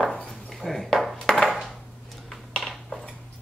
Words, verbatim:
Okay.